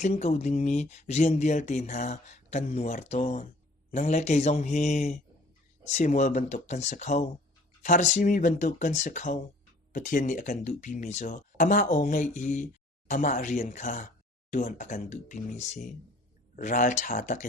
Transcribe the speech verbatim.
tling ko ding mi rian dial tin ha kan nuar ton nang le kei jong he Samuel bantuk kan sakhau Farsi mi bantuk kan sakhau pathian ni akan du pi mi jo ama o ngai i ama rian kha tuan akan du pi mi si ral tha tak